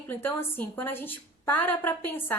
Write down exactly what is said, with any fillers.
Então, assim, quando a gente para para pensar